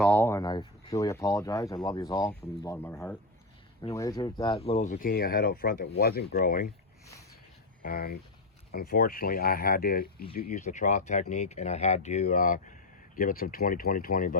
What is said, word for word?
all, and I truly apologize. I love you all from the bottom of my heart. Anyways, there's that little zucchini I had out front that wasn't growing, and unfortunately I had to use the trough technique, and I had to uh, give it some twenty twenty twenty.